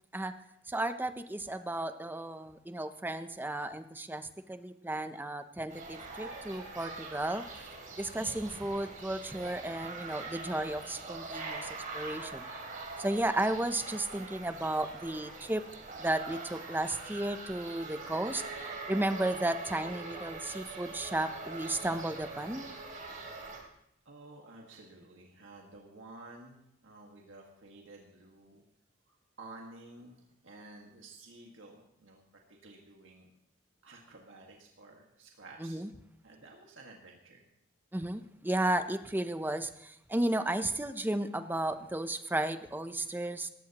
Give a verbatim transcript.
Uh, so our topic is about, uh, you know, friends uh, enthusiastically plan a tentative trip to Portugal, discussing food, culture, and you know the joy of spontaneous exploration. So yeah, I was just thinking about the trip that we took last year to the coast. Remember that tiny little seafood shop we stumbled upon? Oh, absolutely. Uh, the one uh, with the faded blue awning and the seagull, you know, practically doing acrobatics for scraps. Mm-hmm. Uh, that was an adventure. Mm-hmm. Yeah, it really was. And you know, I still dream about those fried oysters